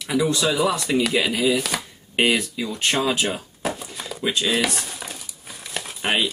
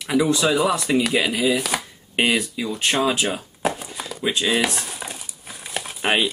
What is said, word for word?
And also the last thing you get in here is your charger, which is a